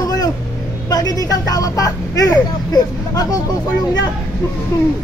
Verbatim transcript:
Bakit ikaw tawa pa? Ako kukulong na.